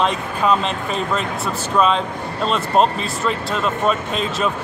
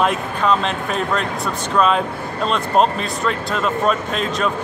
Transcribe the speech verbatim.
Like, comment, favorite, subscribe, and let's bump me straight to the front page of